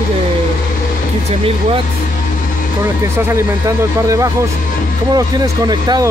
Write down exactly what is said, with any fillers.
de quince mil watts con el que estás alimentando el par de bajos. ¿Cómo los tienes conectados?